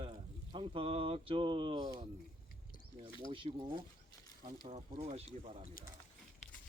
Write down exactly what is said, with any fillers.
상탁전 네, 모시고 상탁 보러 가시기 바랍니다.